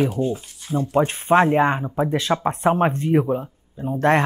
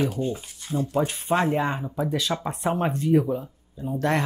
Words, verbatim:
Errou. Não pode falhar, não pode deixar passar uma vírgula, para não dar errado.